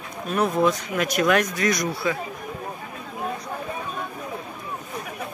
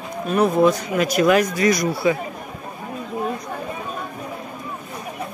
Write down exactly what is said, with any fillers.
Ну вот, началась движуха.